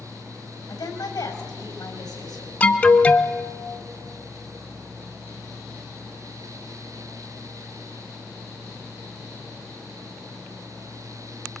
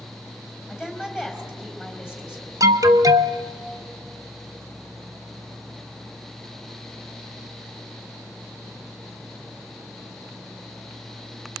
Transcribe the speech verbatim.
I've done my best to keep my list discreet.